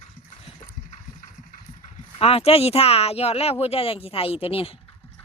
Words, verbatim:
อ่าเจ้าจีถ่ายอดแล้วพูดเจ้าจังจีถ่ายอีกตัวนี้